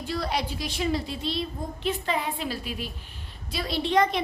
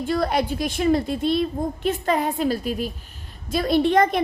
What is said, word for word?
जो एजुकेशन मिलती थी वो किस तरह से मिलती थी। जब इंडिया के